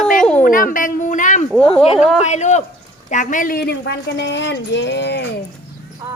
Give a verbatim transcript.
แบงมูน้ำแบงมูน้ำเขียนลงไปลูกจากแม่ลีหนึ่งพันคะแนนเย้